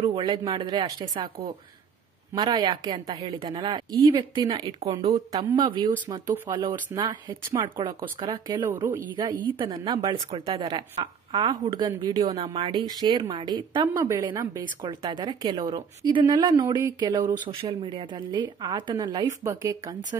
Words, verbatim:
ಒಳ್ಳೇದ್ ಮಾಡಿದ್ರೆ ಅಷ್ಟೇ ಸಾಕು, ಮರ ಯಾಕೆ ಅಂತ ಹೇಳಿದಾನಲ್ಲ, ಈ ವ್ಯಕ್ತಿನ ಇಟ್ಕೊಂಡು ತಮ್ಮ ವ್ಯೂಸ್ ಮತ್ತು ಫಾಲೋವರ್ಸ್ ನ ಹೆಚ್ಚು ಮಾಡ್ಕೊಳ್ಳೋಕೋಸ್ಕರ ಕೆಲವರು ಈಗ ಈತನನ್ನ ಬಳಸ್ಕೊಳ್ತಾ ಇದ್ದಾರೆ. ಆ ಹುಡುಗನ್ ವಿಡಿಯೋನ ಮಾಡಿ ಶೇರ್ ಮಾಡಿ ತಮ್ಮ ಬೆಳೆನ ಬೇಯಿಸ್ಕೊಳ್ತಾ ಇದ್ದಾರೆ ಕೆಲವರು. ಇದನ್ನೆಲ್ಲ ನೋಡಿ ಕೆಲವರು ಸೋಷಿಯಲ್ ಮೀಡಿಯಾದಲ್ಲಿ ಆತನ ಲೈಫ್ ಬಗ್ಗೆ ಕನ್ಸರ್ನ್